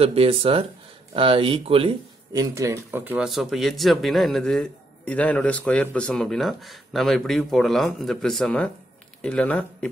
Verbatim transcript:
the base are uh, equally inclined. ஓகேவா? So இப்போ edge அப்படின்னா என்னது? இதான் என்னுடைய ஸ்கொயர் ப்ரிசம் அப்படின்னா நம்ம இப்படி போடலாம் இந்த ப்ரிசமை, இல்லைன்னா